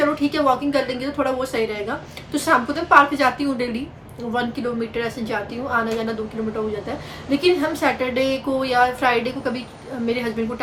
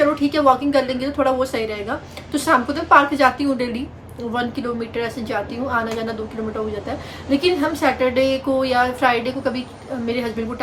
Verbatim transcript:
चलो ठीक है वॉकिंग कर लेंगे तो थोड़ा वो सही रहेगा। तो शाम को तो पार्क जाती हूँ डेली, वन किलोमीटर ऐसे जाती हूँ, आना जाना दो किलोमीटर हो जाता है। लेकिन हम सैटरडे को या फ्राइडे को कभी मेरे हस्बैंड को